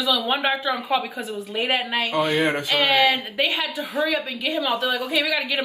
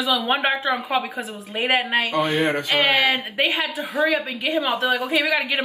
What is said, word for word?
There's only one doctor on call because it was late at night. Oh yeah, that's right. And they had to hurry up and get him out. They're like, okay, we gotta get him